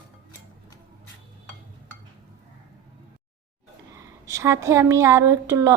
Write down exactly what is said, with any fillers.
সাথে আমি আরও একটু